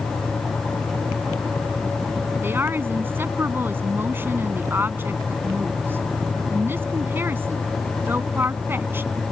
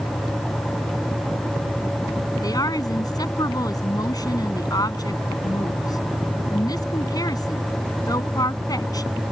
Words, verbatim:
They are as inseparable as motion and the object that moves. In this comparison, though far-fetched,